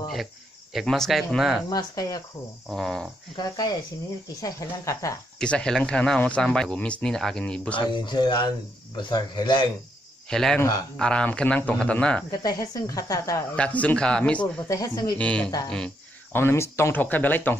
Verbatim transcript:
এক এক মাস কাই খুনা এক মাস কাই খু অ কা কাই আসিনি কিসা হেলাং কাটা কিসা হেলাং থানা ও চামবাই গো মিসনি আগনি বুসা সেরান বুসা হেলাং হেলাং আরাম কেনাং টং খাতানা গতা হেসং খাতা তা তা जोंखा मिस बता हेसं इ खाता अमन मिस टंग ठोक बेलाय टंग